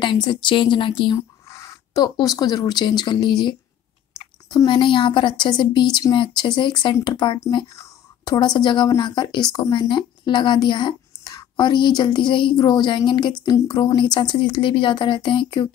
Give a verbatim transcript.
Time से change ना की हूँ तो उसको ज़रूर चेंज कर लीजिए। तो मैंने यहाँ पर अच्छे से बीच में अच्छे से एक सेंटर पार्ट में थोड़ा सा जगह बनाकर इसको मैंने लगा दिया है और ये जल्दी से ही ग्रो हो जाएंगे। इनके ग्रो होने के चांसेस इसलिए भी ज़्यादा रहते हैं क्योंकि